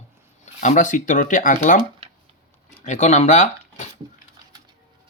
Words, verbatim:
আমরা চিত্রটি আঁকলাম। এখন আমরা